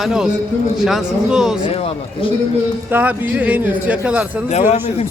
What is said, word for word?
Hani olsun. Şansınız olsun. Eyvallah. Daha büyüğü en üst. Yakalarsanız devam edin.